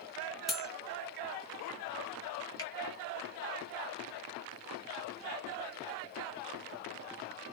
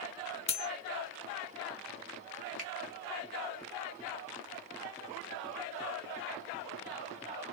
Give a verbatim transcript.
(no speech)